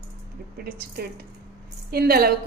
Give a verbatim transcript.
பிடிச்சிட்டு இந்த அளவுக்கு